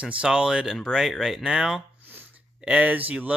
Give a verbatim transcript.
and solid and bright right now. As you load